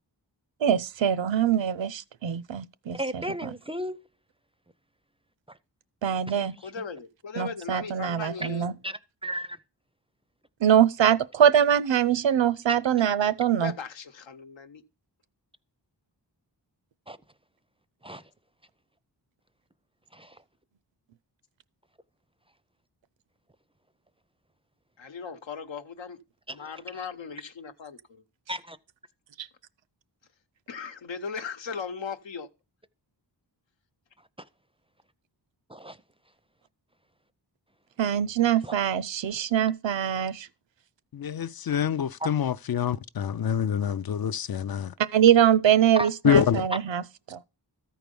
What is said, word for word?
اس رو هم نوشت. ای بد بیا اه، سه رو بالا. بنویسین. بله کده بده کده بده ممی نهصد و نود و نه. نهصد کد من همیشه نهصد و نود و نه. ببخشید خانم نانی. علی رام کارگاه بودم مردم مردم هیچکی نفهم میکنه بدون سلام مافیا. پنج نفر شیش نفر. یه حسی بهم گفته مافیا میشم، نمیدونم درست یا نه. علیرام بنویس بیا بالا. نفر هفتم.